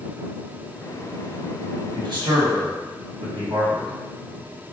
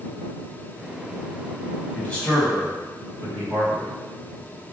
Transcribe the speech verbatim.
The disturber would be Barker.